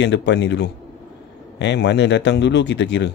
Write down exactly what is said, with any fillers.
yang depan ni dulu. Eh, mana datang dulu kita kira.